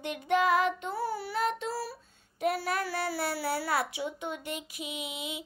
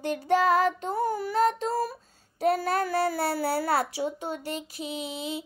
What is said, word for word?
দিদা তুম না তুম তে না না না না নাচো তো দেখি